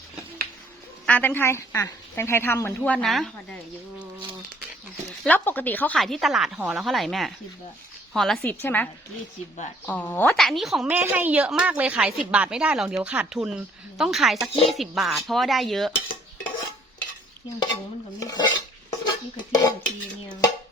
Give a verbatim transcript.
อ่ะแตงไทยอ่ะแตงไทยทำเหมือนทวดนะแล้วปกติเขาขายที่ตลาดห่อแล้วเท่าไหร่แม่ห่อละสิบใช่ไหมยี่สิบบาทอ๋อแต่อันนี้ของแม่ให้เยอะมากเลยขายสิบบาทไม่ได้หรอกเดี๋ยวขาดทุนต้องขายสักยี่สิบบาทเพราะว่าได้เยอะยังสูงมันก็มีนี่ก็ที่ทีเนี่ย